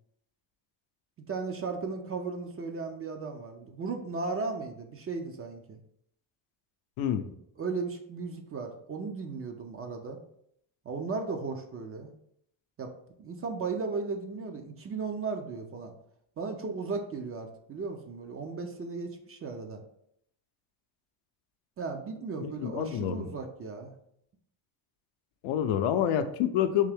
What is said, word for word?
Bir tane şarkının cover'ını söyleyen bir adam vardı. Grup Nara mıydı? Bir şeydi sanki. Hmm. Öyle bir müzik var. Onu dinliyordum arada. Ha, onlar da hoş böyle. Ya insan bayıla bayıla dinliyor da iki bin onlar diyor falan. Bana çok uzak geliyor artık, biliyor musun? Böyle on beş sene geçmiş ya arada. Ya bilmiyorum, böyle O da aşırı doğru. uzak ya. O da doğru ama ya Türk rock'ı